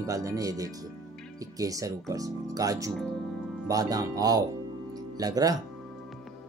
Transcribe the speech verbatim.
निकाल देना। ये देखिए, ये केसर ऊपर से, काजू, बादाम, आओ लग रहा